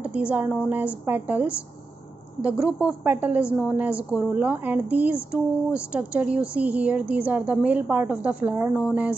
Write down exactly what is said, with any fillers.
these are known as petals. The group of petal is known as corolla, and these two structure you see here, these are the male part of the flower known as